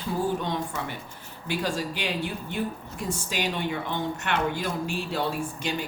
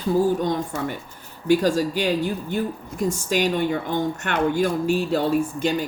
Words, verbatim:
moved on from it. Because again, you, you can stand on your own power. You don't need all these gimmicks